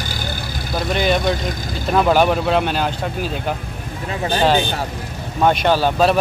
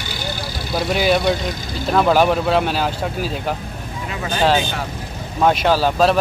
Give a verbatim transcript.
बर्बरे but इतना बड़ा Barbara मैंने आज तक नहीं देखा। इतना बड़ा देखा माशाल्लाह। बर्बर